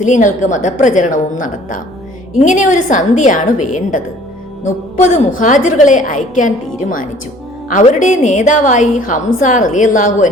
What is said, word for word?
മുസ്ലിങ്ങൾക്ക് മതപ്രചരണവും നടത്താം. ഇങ്ങനെ ഒരു സന്ധിയാണ് വേണ്ടത്. മുപ്പത് മുഹാജിറുകളെ അയക്കാൻ തീരുമാനിച്ചു. അവരുടെ നേതാവായി ഹംസ റളിയല്ലാഹു